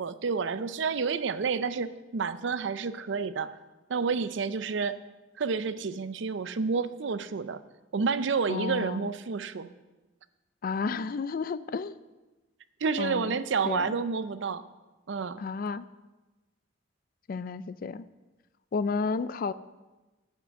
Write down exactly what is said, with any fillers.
我对我来说虽然有一点累，但是满分还是可以的。但我以前就是，特别是体前区，我是摸负数的，我们班只有我一个人摸哦负数，啊，就是我连嗯，脚这样踝都摸不到。嗯，啊，原来是这样。我们考。